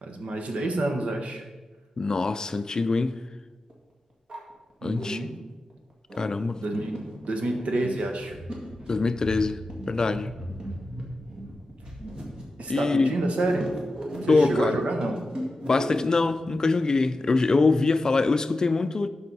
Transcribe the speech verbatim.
Faz mais de dez anos, acho. Nossa, antigo, hein? Antigo. Uhum. Caramba. dois mil e treze, acho. dois mil e treze, verdade. Você tá curtindo a série? Você Tô, chegou a cara. jogar, não? Bastante. Não, nunca joguei. Eu, eu ouvia falar, eu escutei muito